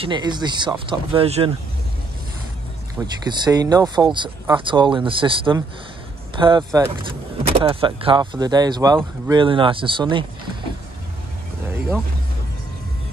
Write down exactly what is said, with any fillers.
It is the soft top version, which you can see no faults at all in the system. Perfect, perfect car for the day as well. Really nice and sunny. There you go.